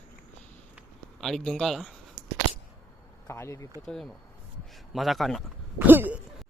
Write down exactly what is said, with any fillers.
adik dong kala kali gitu tuh mau masa kana